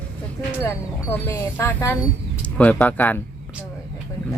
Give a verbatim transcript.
ก็คืออันพ่อแม่ป้ากันพ่อป้ากันโดยเพิ่นก็